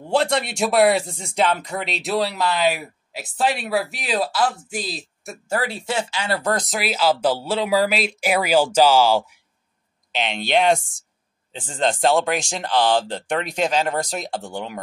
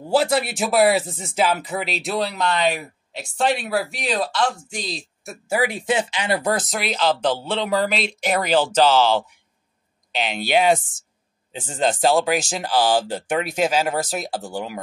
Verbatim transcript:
What's up, YouTubers? This is Dom Curdy doing my exciting review of the thirty-fifth anniversary of the Little Mermaid Ariel doll. And yes, this is a celebration of the thirty-fifth anniversary of the Little Mermaid.